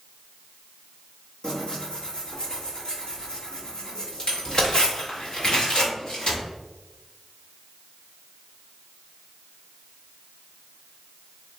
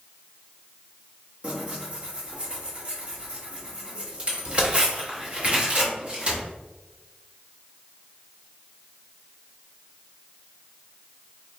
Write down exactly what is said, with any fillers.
(no speech)